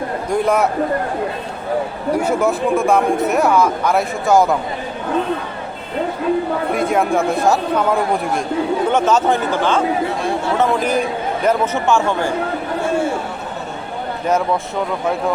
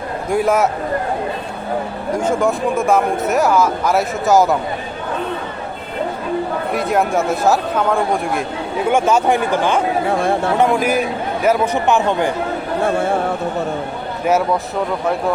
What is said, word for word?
দুই লাখ দুইশো দশ পর্যন্ত দাম উঠছে, আড়াইশো চাওয়া দাম। ফ্রিজিয়ান জাতের সার, খামার উপযোগী। এগুলো দাঁত হয়নি তো না? মোটামুটি দেড় বছর পার হবে, দেড় বছর হয়তো